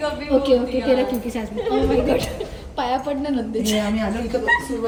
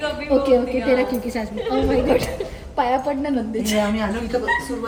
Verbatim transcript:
okay okay तेरा क्योंकि सास में ओह माय गॉड पाया पडणं नव्हते आम्ही आलो